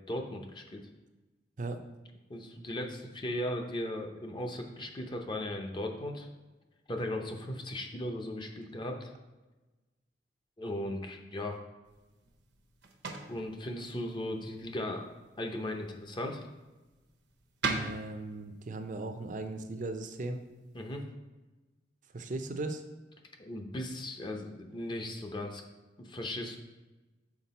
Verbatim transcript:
Dortmund gespielt. Ja. Also die letzten vier Jahre, die er im Ausland gespielt hat, waren ja in Dortmund. Da hat er, glaube ich, so fünfzig Spiele oder so gespielt gehabt. Und ja. Und findest du so die Liga allgemein interessant? Ähm, die haben ja auch ein eigenes Ligasystem. Mhm. Verstehst du das? Ein bisschen, also nicht so ganz. Verstehst